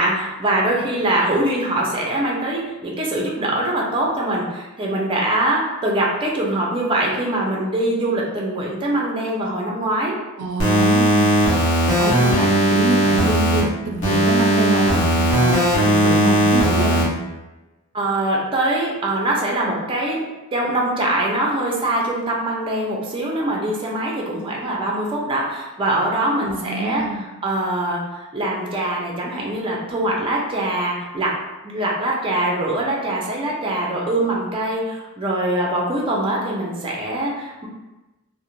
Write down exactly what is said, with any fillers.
và đôi khi là hữu duyên họ sẽ mang tới những cái sự giúp đỡ rất là tốt cho mình. Thì mình đã từng gặp cái trường hợp như vậy khi mà mình đi du lịch tình nguyện tới Măng Đen vào hồi năm ngoái. Ồ! Vậy là bạn, kiểu như là, đi du lịch tình nguyện tới Măng Đen là Ờ, tới ờ, nó sẽ là một cái giao nông trại nó hơi xa trung tâm Măng Đen một xíu, nếu mà đi xe máy thì cũng khoảng là ba mươi phút đó. Và ở đó mình sẽ, Ừm. ờ, làm trà này, chẳng hạn như là thu hoạch lá trà, lặt lặt lá trà, rửa lá trà, sấy lá trà, rồi ươm mầm cây. Rồi, à, vào cuối tuần á thì mình sẽ